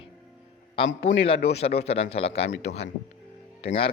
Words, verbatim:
Ampunilah dosa-dosa dan salah kami Tuhan. Dengar